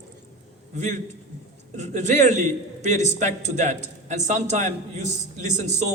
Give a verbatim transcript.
will rarely pay respect to that. And sometimes you listen so